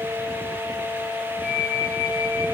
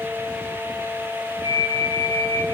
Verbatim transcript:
(no speech)